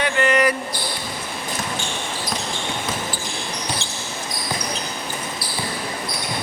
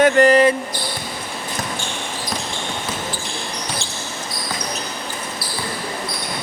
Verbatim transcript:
seven.